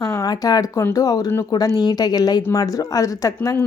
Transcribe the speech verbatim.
ಆಟ ಆಡಿಕೊಂಡು ಅವರೂ ಕೂಡ ನೀಟಾಗೆಲ್ಲ ಇದು ಮಾಡಿದ್ರು. ಅದ್ರ ತಕ್ಕನಂಗೆ